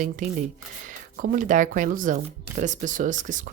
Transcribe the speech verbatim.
entender como lidar com a ilusão para as pessoas que escutam.